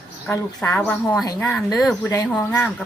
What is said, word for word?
กับลูกสาวว่าห่อให้งามเด้อผู้ใดห่องามก็